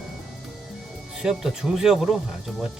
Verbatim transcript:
수협도 중수협으로 아주 멋진